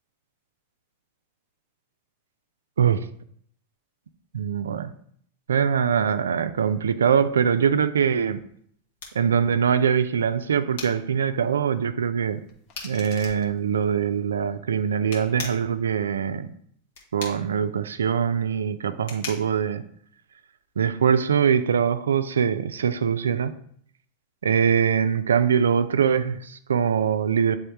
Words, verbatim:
Uf, bueno, suena complicado, pero yo creo que en donde no haya vigilancia, porque al fin y al cabo yo creo que eh, lo de la criminalidad es algo que con educación y capaz un poco de, de esfuerzo y trabajo se, se soluciona. Eh, en cambio, lo otro es como liderazgo